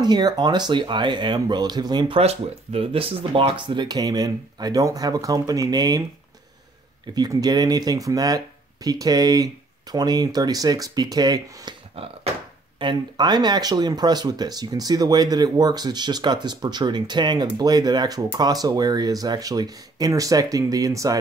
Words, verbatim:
Here, honestly, I am relatively impressed with. The, this is the box that it came in. I don't have a company name. If you can get anything from that, P K twenty thirty-six, P K. Uh, and I'm actually impressed with this. You can see the way that it works. It's just got this protruding tang of the blade. That actual Caso area is actually intersecting the inside